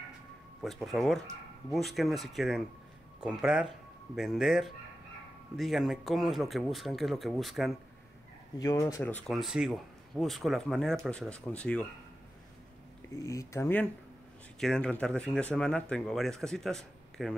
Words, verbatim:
pues por favor, búsquenme si quieren comprar, vender, díganme cómo es lo que buscan, qué es lo que buscan, yo se los consigo, busco la manera pero se las consigo. Y también, si quieren rentar de fin de semana, tengo varias casitas que me